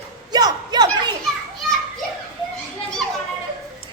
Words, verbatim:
Yok yok değil.